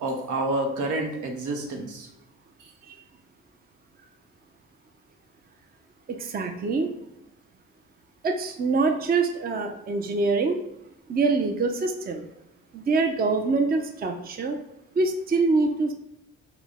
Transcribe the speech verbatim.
of our current existence. Exactly. It's not just uh, engineering, their legal system, their governmental structure. We still need to